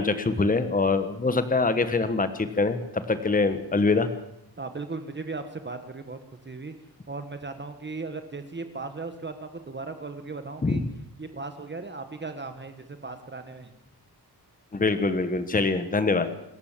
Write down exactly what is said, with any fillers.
चक्षु खुले और हो सकता है आगे फिर हम बातचीत करें। तब तक के लिए अलविदा। हाँ बिल्कुल, मुझे भी आपसे बात करके बहुत खुशी हुई और मैं चाहता हूँ कि अगर जैसे ये पास हुआ उसके बाद मैं आपको दोबारा कॉल करके बताऊँ कि ये पास हो गया, अरे आप ही का काम है जैसे पास कराने में। बिल्कुल बिल्कुल, चलिए धन्यवाद।